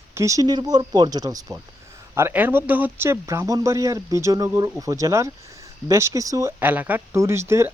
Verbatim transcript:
কৃষি নির্ভর পর্যটন স্পট। আর এর মধ্যে হচ্ছে ব্রাহ্মণবাড়িয়ার বিজয়নগর উপজেলার বেশ কিছু এলাকার ট্যুরিস্টদের